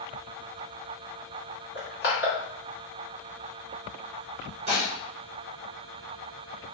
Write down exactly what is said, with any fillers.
(no speech)